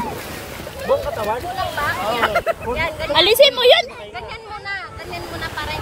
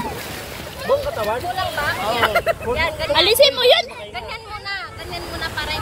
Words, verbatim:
Buong katawan? Kulang ba? Oh. Alisin mo yun! Ganyan muna, ganyan muna para